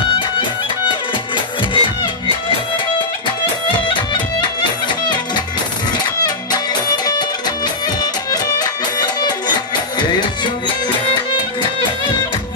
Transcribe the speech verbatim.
(no speech)